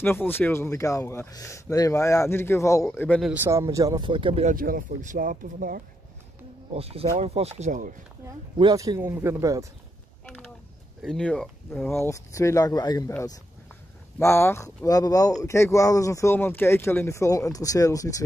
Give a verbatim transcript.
knuffelschreeuws aan de camera. Nee, maar ja, in ieder geval, ik ben nu samen met Jennifer. Ik heb bij Jennifer geslapen vandaag. Was het gezellig of was het gezellig? Ja. Hoe laat ging je ongeveer naar bed? één uur. één uur, half twee lagen we echt in bed. Maar we hebben wel, kijk, we waren dus een film aan het kijken, alleen de film interesseert ons niet zo.